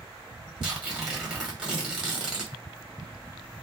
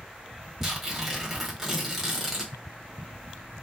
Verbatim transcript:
(no speech)